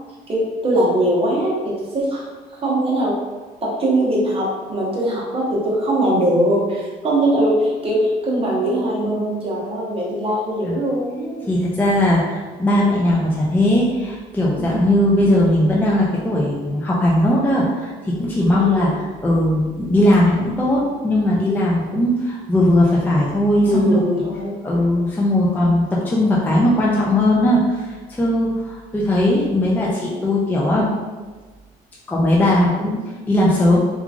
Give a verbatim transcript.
kiểu, tôi làm nhiều quá thì tôi sẽ không thể nào tập trung vô việc học, mà tôi học á thì tôi không làm được, không thể nào kiểu cân bằng giữa hai bên. Trời ơi, mẹ tôi la tôi dữ luôn. Thì thật ra là ba mẹ nào mà chả thế, kiểu dạng như bây giờ mình vẫn đang là cái tuổi học hành nốt đó, thì cũng chỉ mong là ừ, đi làm cũng tốt, nhưng mà đi làm cũng vừa vừa phải phải thôi, xong rồi ừ, xong rồi còn tập trung vào cái mà quan trọng hơn á. Chứ tôi thấy mấy bà chị tôi kiểu á, có mấy bà cũng đi làm sớm